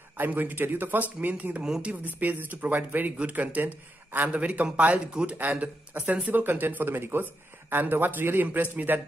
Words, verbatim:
I'm going to tell you. The first main thing, the motive of this page is to provide very good content and a very compiled, good and a sensible content for the medicos. And what really impressed me that